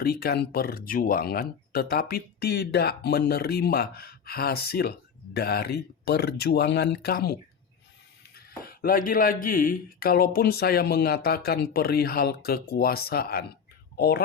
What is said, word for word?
memberikan perjuangan tetapi tidak menerima hasil dari perjuangan kamu. Lagi-lagi, kalaupun saya mengatakan perihal kekuasaan, orang